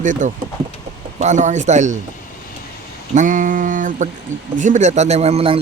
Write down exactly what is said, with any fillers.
dito. Paano ang style ng pag siyempre tatanim mo ng